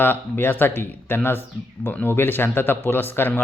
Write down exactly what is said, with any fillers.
यासाठी त्यांना नोबेल शांतता पुरस्कार मिळाला.